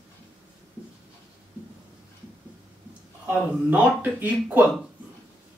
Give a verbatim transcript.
are not equal